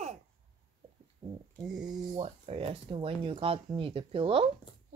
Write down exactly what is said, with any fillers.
What are you asking? When you got me the pillow?